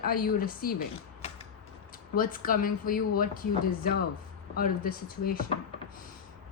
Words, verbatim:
are you receiving? What's coming for you? What you deserve out of the situation?